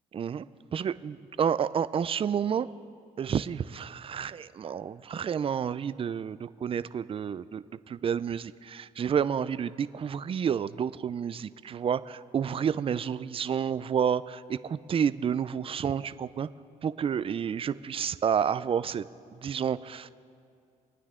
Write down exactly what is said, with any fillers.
Mmh. Parce que en en en ce moment, j'ai vraiment, vraiment envie de de connaître de de de plus belles musiques. J'ai vraiment envie de découvrir d'autres musiques, tu vois? Ouvrir mes horizons, voir, écouter de nouveaux sons, tu comprends? Pour que et je puisse a avoir cette, disons,